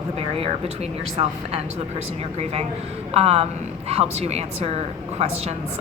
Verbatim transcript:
The barrier between yourself and the person you're grieving um, helps you answer questions